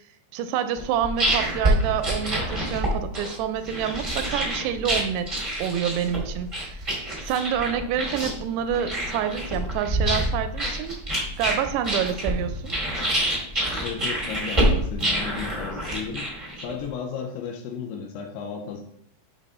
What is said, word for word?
İşte sadece soğan ve katyayla omlet yapıyorum, patatesli omlet yapıyorum. Yani mutlaka bir şeyli omlet oluyor benim için. Sen de örnek verirken hep bunları saydın yani bu tarz şeyler saydığın için galiba sen de öyle seviyorsun. Evet, evet, ben de aynı seviyorum. Sadece bazı arkadaşlarımız da mesela kahvaltı